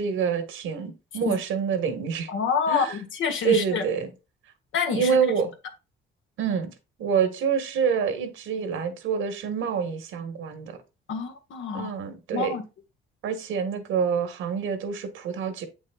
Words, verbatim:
一个挺陌生的领域。哦，确实对是。对对，那你因是干什么为我的？嗯，我就是一直以来做的是贸易相关的。哦，嗯，对，贸易。而且那个行业都是葡萄酒。